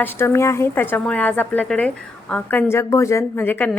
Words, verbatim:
अष्टमी आहे त्याच्यामुळे आज आपल्याकडे कंजक भोजन म्हणजे कन्या